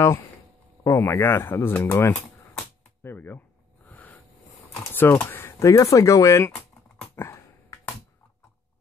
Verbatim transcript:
Oh my god, that doesn't even go in. There we go. So they definitely go in.